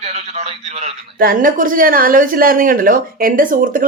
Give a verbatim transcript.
തന്നെ കുറിച്ച് ഞാൻ ആലോചിച്ചില്ലായിരുന്നെങ്കിലോ എന്റെ സുഹൃത്തുക്കൾ